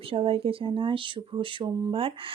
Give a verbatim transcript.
সবাইকে জানাই শুভ সোমবার।